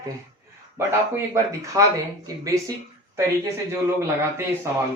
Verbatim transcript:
but आपको एक बार दिखा दें कि बेसिक तरीके से जो लोग लगाते हैं इस सवाल